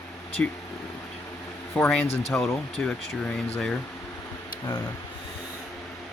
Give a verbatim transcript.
two, four hands in total, two extra hands there. Uh,